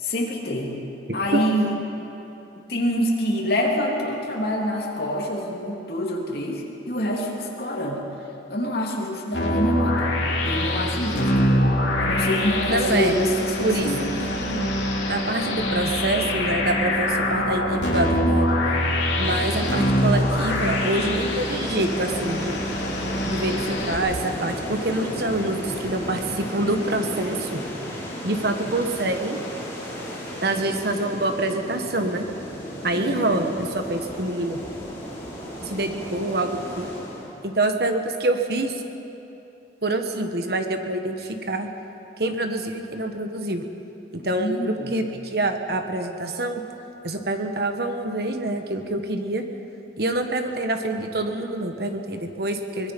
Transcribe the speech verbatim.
Sempre tem. Aí tem uns que leva todo o trabalho nas costas, um, dois ou três, e o resto fica explorando. Eu não acho justo na minha nota. Eu não acho justo. Não sei como é Depende, por isso. A parte do processo, né, dá para funcionar na equipe da turma, mas a parte coletiva, hoje, não tem jeito assim, de verificar essa parte, porque muitos alunos que não participam do processo, de fato conseguem, às vezes, fazer uma boa apresentação, né? Aí rola, a pessoa pensa que o menino se dedicou a algo. Então, as perguntas que eu fiz foram simples, mas deu para identificar quem produziu e quem não produziu. Então, no grupo que repetia a apresentação, eu só perguntava uma vez, né, aquilo que eu queria, e eu não perguntei na frente de todo mundo, não, perguntei depois, porque eles